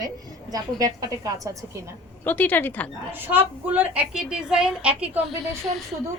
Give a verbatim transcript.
জাপু back পাটে কাজ আছে কিনা, প্রতিটারই থাকবে। সবগুলোর একই ডিজাইন, একই কম্বিনেশন, শুধু